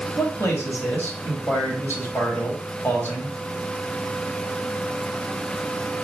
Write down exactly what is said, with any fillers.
"What place is this?" inquired Missus Barville, pausing.